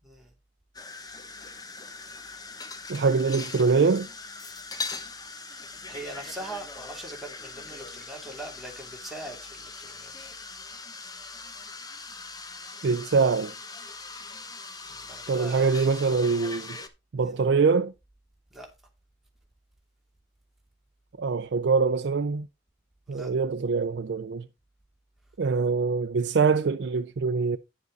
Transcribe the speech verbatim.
الحاجة الإلكترونية هي نفسها معرفش إذا كانت من ضمن الإلكترونيات ولا لأ، لكن بتساعد في الإلكترونيات. بتساعد. طب الحاجة دي مثلا بطارية لا أو حجارة مثلا؟ لا هي بطارية أو حجارة ماشي. آه بتساعد في الإلكترونيات.